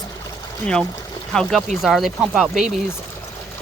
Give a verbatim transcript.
you know, how guppies are. They pump out babies